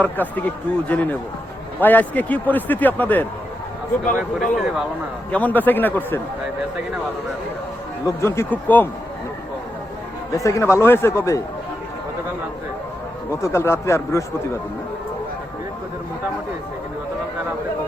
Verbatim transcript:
তার কাছ থেকে একটু জেনে নেব। ভাই আজকে কি পরিস্থিতি আপনাদের? পরিস্থিতি ভালো না। কেমন বেচা কিনা করছেন? ভাই বেচা কিনা ভালো না। লোকজন কি খুব কম? বেচা কিনা ভালো হয়েছে কবে? গতকাল রাতে। গতকাল রাতে আর বৃহস্পতিবার দিন না? বৃহস্পতিবার মোটামুটি হয়েছে, কিন্তু গতকাল রাতে